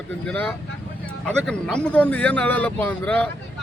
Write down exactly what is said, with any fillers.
ದಿನ ಅದಕ್ಕೆ ನಮ್ಮದೊಂದು ಏನು ಹೇಳಲ್ಲಪ್ಪ ಅಂದ್ರೆ